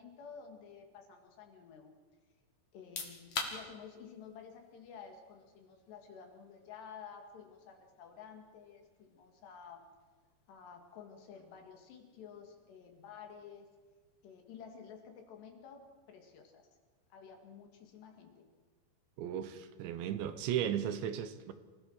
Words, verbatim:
donde pasamos Año Nuevo. Eh, y hacemos, hicimos varias actividades, conocimos la ciudad murallada, fuimos a restaurantes, fuimos a, a conocer varios sitios, eh, bares, eh, y las islas que te comento, preciosas. Había muchísima gente. Uf, tremendo. Sí, en esas fechas